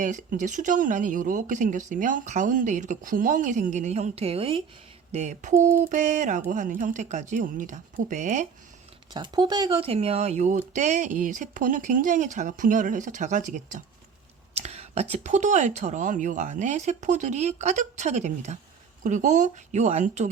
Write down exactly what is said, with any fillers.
이제 수정란이 이렇게 생겼으면 가운데 이렇게 구멍이 생기는 형태의 네, 포배라고 하는 형태까지 옵니다. 포배. 자, 포배가 되면 요때 이 세포는 굉장히 작아, 분열을 해서 작아지겠죠. 마치 포도알처럼 요 안에 세포들이 가득 차게 됩니다. 그리고 요 안쪽에